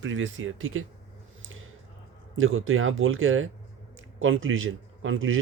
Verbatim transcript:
Previous year. ठीक है, देखो तो यहाँ बोल क्या है, कंक्लूजन कंक्लूजन